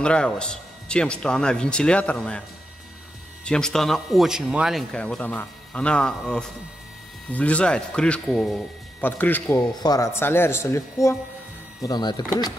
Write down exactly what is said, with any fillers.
Понравилась тем, что она вентиляторная, тем, что она очень маленькая, вот она, она э, влезает в крышку, под крышку фара от Соляриса легко, вот она, эта крышка,